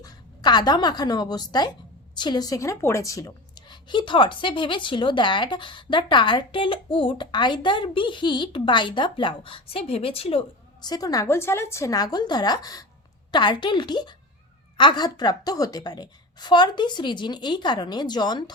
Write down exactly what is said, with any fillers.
কাদা মাখানো অবস্থায় ছিল সেখানে পড়েছিল। হি থট, সে ভেবেছিল that the turtle would either B hit by the plough. সে ভেবেছিল, সে তো নাগল চালাচ্ছে, নাগল দ্বারা টার্টেলটি আঘাতপ্রাপ্ত হতে পারে। ফর দিস রিজন, এই কারণে জন